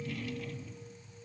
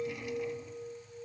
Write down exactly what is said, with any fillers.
(no speech)